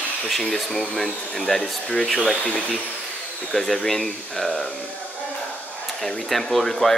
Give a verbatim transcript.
pushing this movement, and that is spiritual activity, because every um, every temple requires